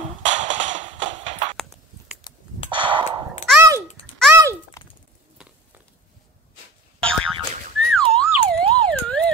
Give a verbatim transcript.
(no speech)